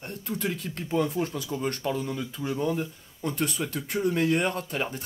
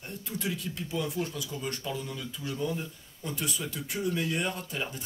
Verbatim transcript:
Euh, toute l'équipe Pipo Info, je pense que je parle au nom de tout le monde. On te souhaite que le meilleur. Tu as l'air d'être